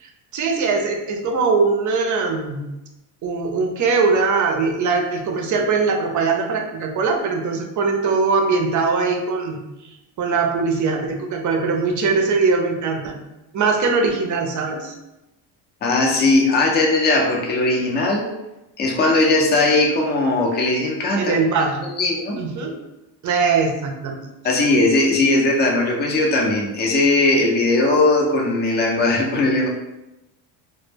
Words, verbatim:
Sí, sí, es, es como una, mm, un, un qué, una, la- el comercial, pues la propaganda para Coca-Cola, pero entonces ponen todo ambientado ahí con, con la publicidad de Coca-Cola, pero muy chévere ese video, me encanta. Más que el original, ¿sabes? Ah, sí, ah, ya, ya, ya, porque el original es cuando ella está ahí como que le dicen, En canta, el bar. ¿no? Ujú. Exactamente. Así, ese, sí, es verdad, no, yo coincido también. Ese, el video con el, con el